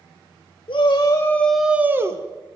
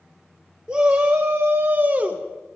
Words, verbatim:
Woo!